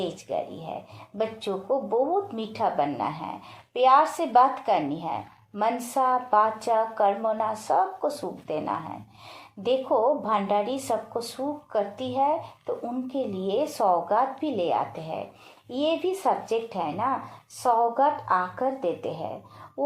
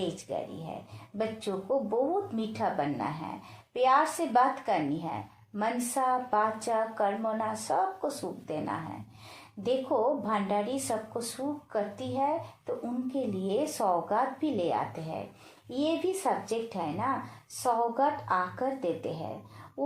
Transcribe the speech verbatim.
तेजगारी है। बच्चों को बहुत मीठा बनना है, प्यार से बात करनी है, मनसा वाचा कर्मणा सबको सुख देना है। देखो भंडारी सबको सुख करती है तो उनके लिए सौगात भी ले आते हैं। ये भी सब्जेक्ट है ना, सौगात आकर देते हैं।